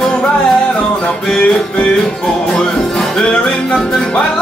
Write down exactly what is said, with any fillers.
Ride on a big, big Ford. There ain't nothing quite like